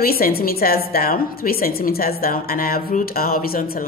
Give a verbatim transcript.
three centimeters down, three centimeters down, and I have ruled a horizontal